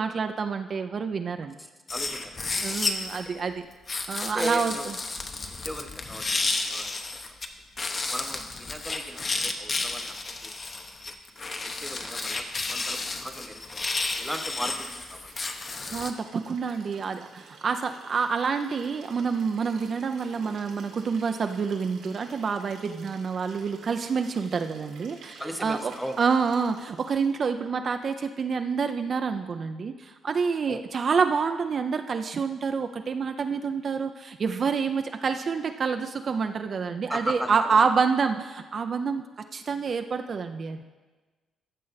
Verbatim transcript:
మాట్లాడతామంటే ఎవరు వినరండి. అనుకుంటారు. హ్మ్. అది. అది. ఆ! అంటే అలా ఇప్పుడు ఉంటుంది. ఎవరికి కావచ్చు. ఆహ్, మనము వినగలిగిన అంటే అవసరమని అర్థం చేసుకున్నామంటే వ్యక్తిగత వల్ల మన తరపు బాగా మెరుస్తాం. ఎలాంటి మార్పులు చూస్తామండి? ఆ! తప్పకుండా అండి. అది ఆ స ఆహ్, అలాంటి మనం మనం వినడం వల్ల మన మన కుటుంబ సభ్యులు వింటురు. అంటే బాబాయ్, పెద్దనాన్న వాళ్ళు వీళ్ళు కలిసిమెలిసి ఉంటారు గదండీ! ఆహ్, కలిసిమెలిసి ఒ అవును. ఆ! ఆ! ఒకరింట్లో ఇప్పుడు మా తాతయ్య చెప్పింది అందరూ విన్నారనుకోనండి. అది అవును. చాలా బావుంటుంది. అందరూ కలిసి ఉంటారు. ఒకటే మాట మీద ఉంటారు. ఎవ్వరు ఏమొచ్చి కలిసి ఉంటే కలదు సుఖం అంటారు గదండీ! అదే ఆ ఆ నిజమండి. బంధం, ఆ బంధం ఖచ్చితంగా ఏర్పడతదండి అది.